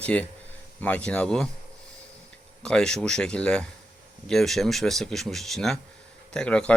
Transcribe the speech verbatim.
iki makine bu. Kayışı bu şekilde gevşemiş ve sıkışmış içine. Tekrar